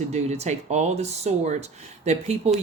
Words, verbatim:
to do, to take all the swords that people